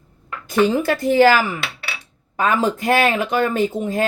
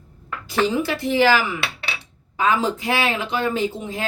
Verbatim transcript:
ขิงกระเทียมปลาหมึกแห้งแล้วก็จะมีกุ้งแห้ง